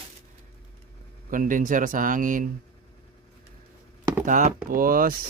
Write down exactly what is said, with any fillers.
condenser sa hangin. Tapos